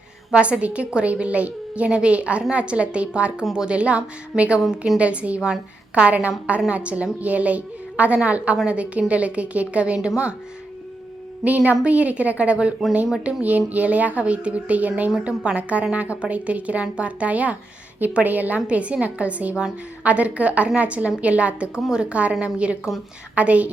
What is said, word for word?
வசதிக்கு குறைவில்லை. எனவே அருணாச்சலத்தை பார்க்கும் போதெல்லாம் மிகவும் கிண்டல் செய்வான். காரணம், அருணாச்சலம் ஏழை. அதனால் அவனது கிண்டலுக்கு கேட்க வேண்டுமா? நீ நம்பியிருக்கிற கடவுள் உன்னை மட்டும் ஏன் ஏழையாக வைத்துவிட்டு என்னை மட்டும் பணக்காரனாக படைத்திருக்கிறான் பார்த்தாயா? இப்படியெல்லாம் பேசி நக்கல் செய்வான். அதற்கு அருணாச்சலம் எல்லாத்துக்கும் ஒரு காரணம் இருக்கும். அதை